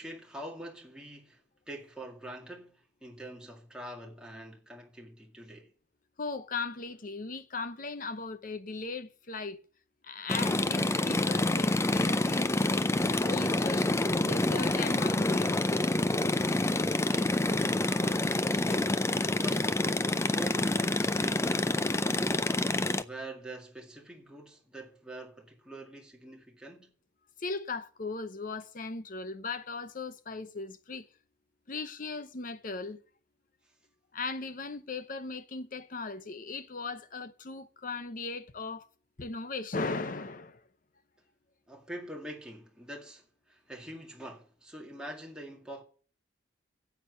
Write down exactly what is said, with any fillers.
appreciate how much we take for granted in terms of travel and connectivity today. Oh, completely. We complain about a delayed flight as if people get their literal secured and Were there specific goods that were particularly significant? silk, of course, was central, but also spices, pre- precious metal, and even paper making technology. It was a true conduit of innovation. Uh, paper making, that's a huge one. So imagine the impact